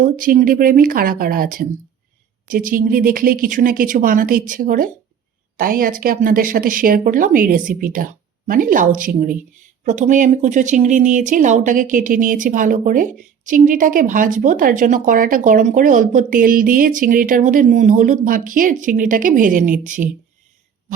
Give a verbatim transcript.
তো চিংড়ি প্রেমী কারা কারা আছেন যে চিংড়ি দেখলেই কিছু না কিছু বানাতে ইচ্ছে করে? তাই আজকে আপনাদের সাথে শেয়ার করলাম এই রেসিপিটা, মানে লাউ চিংড়ি। প্রথমেই আমি কুচো চিংড়ি নিয়েছি, লাউটাকে কেটে নিয়েছি ভালো করে। চিংড়িটাকে ভাজবো, তার জন্য কড়াটা গরম করে অল্প তেল দিয়ে চিংড়িটার মধ্যে নুন হলুদ মাখিয়ে চিংড়িটাকে ভেজে নিচ্ছি।